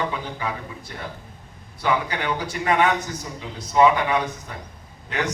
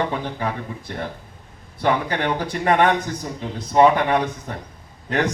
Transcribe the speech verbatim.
కొంచెం కాంట్రిబ్యూట్ చేయాలి. సో అందుకని ఒక చిన్న అనాలిసిస్ ఉంటుంది, స్వాట్ అనాలిసిస్ అని.